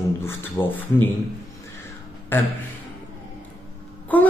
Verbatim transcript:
do futebol feminino. Um, qual